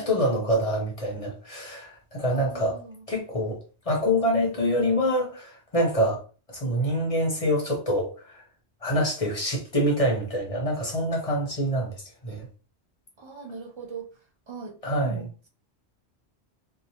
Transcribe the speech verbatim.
人なのかなみたいな。だからなんか結構憧れというよりはなんかその人間性をちょっと話して知ってみたいみたいな、なんかそんな感じなんですよね。ああ、なるほど。ああ、ではい。も、